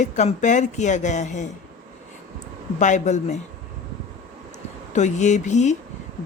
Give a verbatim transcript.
compare किया गया है बाइबल में, तो ये भी